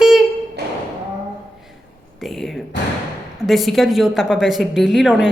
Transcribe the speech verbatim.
ਤੇ ਦੇਸੀ ਘਿਓ ਦੀ ਜੋਤ ਆਪਾਂ ਵੈਸੇ ਡੇਲੀ ਲਾਉਣੇ